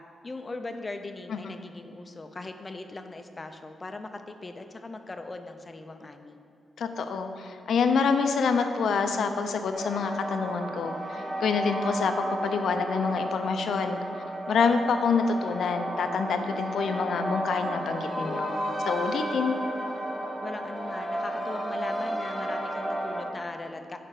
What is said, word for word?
Yung urban gardening ay Mhm. nagiging uso kahit maliit lang na espasyo para makatipid at saka magkaroon ng sariwang ani. Totoo. Ayan, maraming salamat po, ah, sa pagsagot sa mga katanungan ko. Gayon na din po sa pagpapaliwanag ng mga impormasyon. Marami pa akong natutunan. Tatandaan ko din po yung mga mungkahing nabanggit ninyo. Sa uulitin. Walang anuman, nakakatuwang malaman na marami kang napulot na aral at ka